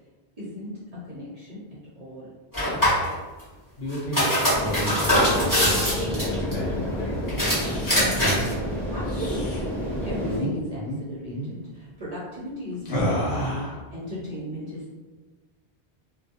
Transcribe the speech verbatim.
isn't a connection at all. Do you think everything is accelerated? Productivity is ah. entertainment is